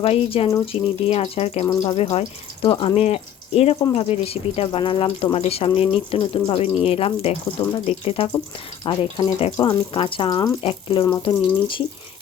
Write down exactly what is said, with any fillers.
সবাই যেন চিনি দিয়ে আচার কেমনভাবে হয়, তো আমি এরকমভাবে রেসিপিটা বানালাম, তোমাদের সামনে নিত্য নতুনভাবে নিয়ে এলাম। দেখো তোমরা দেখতে থাকো। আর এখানে দেখো আমি কাঁচা আম এক কিলোর মতো নিয়ে নিয়েছি।